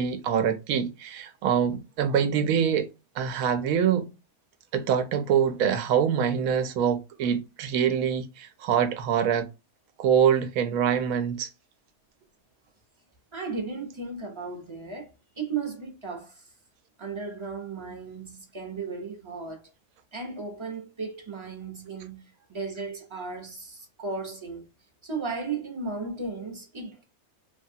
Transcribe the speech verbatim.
or a key. Um, by the way, uh, have you thought about uh, how miners work in really hot or a cold environments? I didn't think about that. It must be tough. Underground mines can be very hot, and open pit mines in deserts are scorching. So while in mountains, it